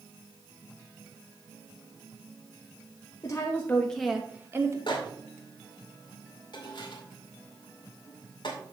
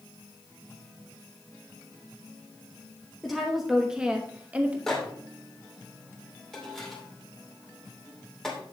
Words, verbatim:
The title was Boadicea, and the